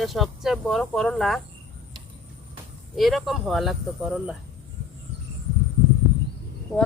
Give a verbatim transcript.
সবচেয়ে বড় করলা এরকম হওয়া লাগতো করলা।